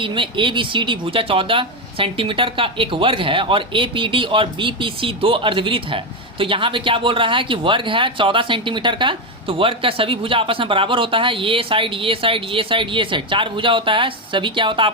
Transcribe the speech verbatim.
इनमें A B C D भुजा चौदह सेंटीमीटर का एक वर्ग है और ए पी डी और बी पी सी दो अर्धवृत्त है। तो यहाँ पे क्या बोल रहा है कि वर्ग है चौदह सेंटीमीटर का, तो वर्ग का सभी भुजा आपस में बराबर होता है। ये साइड ये साइड ये साइड ये साइड चार भुजा होता है, सभी क्या होता है